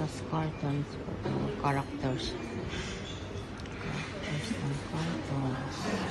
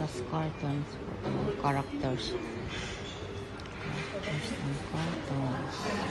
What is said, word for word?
cartons po, characters characters ng cartons.